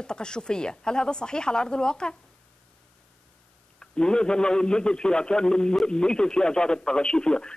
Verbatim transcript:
التقشفية، هل هذا صحيح على أرض الواقع؟ ليس ليست في اطار ليست في اطار التقشفيه،